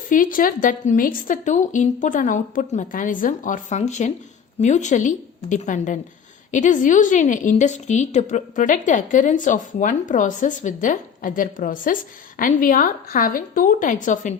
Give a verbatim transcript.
feature that makes the two input and output mechanism or function mutually dependent. It is used in industry to pr- protect the occurrence of one process with the other process, and we are having two types of in-